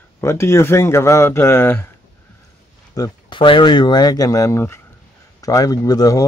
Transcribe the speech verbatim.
What do you think about uh, the prairie wagon and driving with a horse?